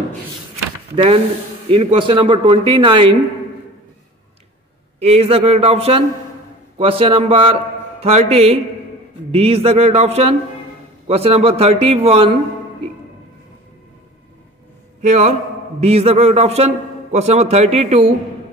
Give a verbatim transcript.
Then in question number twenty-nine, A is the correct option. Question number thirty, D is the correct option. Question number thirty-one, here D is the correct option. Question number thirty-two,